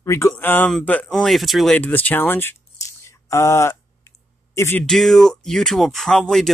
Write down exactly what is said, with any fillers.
um, but only if it's related to this challenge. Uh, if you do, YouTube will probably